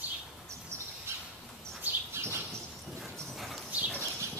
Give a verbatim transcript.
(no speech)